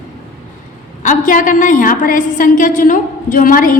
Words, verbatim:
अब क्या करना है, यहाँ पर ऐसी संख्या चुनो जो हमारे